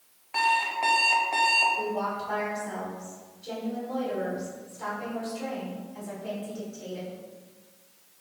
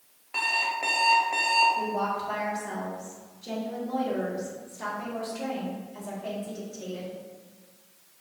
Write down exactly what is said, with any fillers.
We walked by ourselves, genuine loiterers, stopping or straying as our fancy dictated.